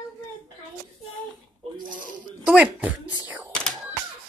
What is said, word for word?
The whip.